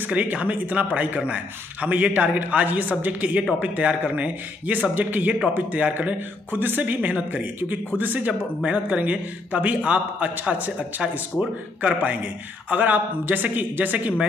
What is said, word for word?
करिए कि हमें इतना पढ़ाई करना है, हमें ये टारगेट, आज ये सब्जेक्ट के ये टॉपिक तैयार करने हैं, ये सब्जेक्ट के ये टॉपिक तैयार करने हैं। खुद से भी मेहनत करिए, क्योंकि खुद से जब मेहनत करेंगे तभी आप अच्छा से अच्छा स्कोर कर पाएंगे। अगर आप जैसे कि जैसे कि मैं